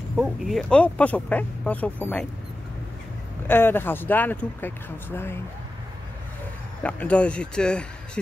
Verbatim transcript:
Oh, hier. Oh, pas op, hè. Pas op voor mij. Uh, dan gaan ze daar naartoe. Kijk, dan gaan ze daarheen. Nou, en dan zit... Uh, zit